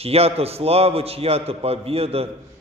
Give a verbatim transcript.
чья-то слава, чья-то победа,